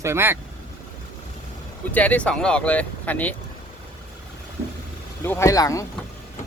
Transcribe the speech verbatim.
สวยมากกุญแจได้สองดอกเลยคันนี้ดูภายหลัง